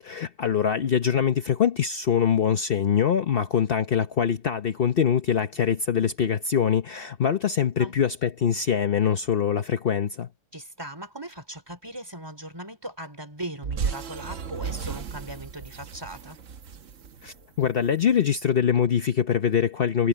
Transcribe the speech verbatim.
Allora, gli aggiornamenti frequenti sono un buon segno, ma conta anche la qualità dei contenuti e la chiarezza delle spiegazioni. Valuta sempre più aspetti insieme, non solo la frequenza. Ci sta, ma come faccio a capire se un aggiornamento ha davvero migliorato l'app o è solo un cambiamento di facciata? Guarda, leggi il registro delle modifiche per vedere quali novità